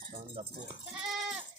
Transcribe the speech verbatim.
Bangga po.